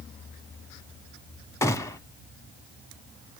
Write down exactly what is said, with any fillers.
(no speech)